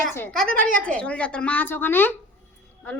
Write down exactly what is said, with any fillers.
আছে কাদের বাড়ি আছে চল যা তোর মা আছে ওখানে